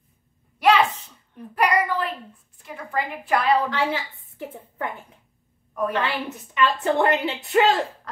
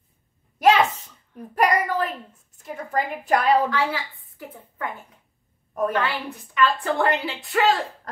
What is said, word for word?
Yes! You paranoid, schizophrenic child. I'm not schizophrenic. Oh, yeah. I'm just out to learn the truth.